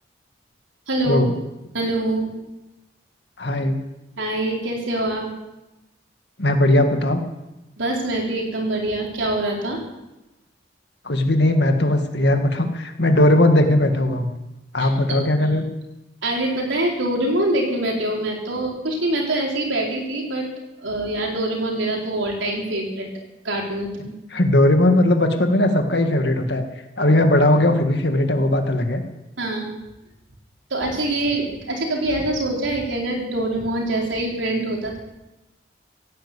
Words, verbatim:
Hello. Hello. Hello. हाय। हाय, कैसे हो आप? मैं बढ़िया, बताओ। बस मैं भी एकदम बढ़िया। क्या हो रहा था? कुछ भी नहीं, मैं तो बस यार बताओ, मैं डोरेमोन देखने बैठा हुआ हूँ। आप बताओ क्या कर रहे हो। अरे पता है, डोरेमोन देखने बैठे हो? मैं तो कुछ नहीं, मैं तो ऐसे ही बैठी थी बट यार डोरेमोन मेरा तो ऑल टाइम फेवरेट कार्टून है। डोरेमोन मतलब बचपन में ना सबका ही फेवरेट होता है। अभी मैं बड़ा हो गया हूँ, फिर भी फेवरेट है, वो बात अलग है। हाँ। तो अच्छा ये अच्छा कभी ऐसा सोचा है कि अगर डोरेमोन जैसा ही प्रिंट होता